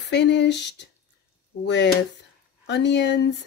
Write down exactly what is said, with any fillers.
finished with onions